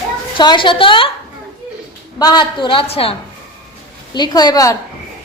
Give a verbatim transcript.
ছয় শত বাহাত্তর। আচ্ছা লিখো এবার।